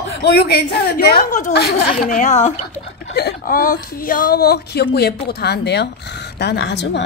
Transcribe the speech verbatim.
어, 이거 괜찮은데요? 이런 거 좋은 소식이네요. 어, 귀여워. 귀엽고 예쁘고 다 한데요. 난 아주 많아.